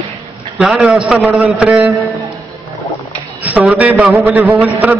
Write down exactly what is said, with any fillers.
ಯಾರು ವ್ಯವಸ್ಥೆ ಮಾಡೋದಂತ್ರಿ ಸೌದಿ ಬಾಹುಬಲಿ ಹೋಗ್ತಾರೆ